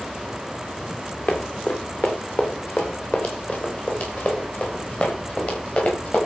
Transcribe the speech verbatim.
(no speech)